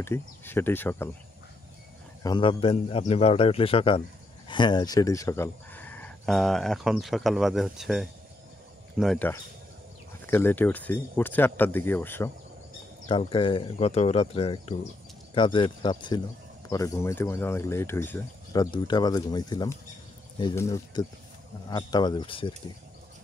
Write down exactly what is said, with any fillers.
উঠি সেটাই সকাল। এখন ভাববেন আপনি বারোটায় উঠলে সকাল, হ্যাঁ সেটাই সকাল। এখন সকাল বাজে হচ্ছে নয়টা। আজকে লেটে উঠছি, উঠছি আটটার দিকে অবশ্য। কালকে গত রাত্রে একটু কাজের চাপ ছিল, পরে ঘুমাইতে ঘুমাইতে অনেক লেট হয়েছে, রাত দুইটা বাজে ঘুমাইছিলাম, এই জন্য উঠতে আটটা বাজে উঠছি আর কি।